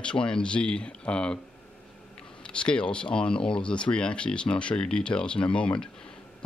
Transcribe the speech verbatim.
X, Y, and Z uh, scales on all of the three axes, and I'll show you details in a moment.